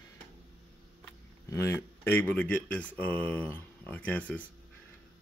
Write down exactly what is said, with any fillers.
I ain't able to get this, uh, I can't say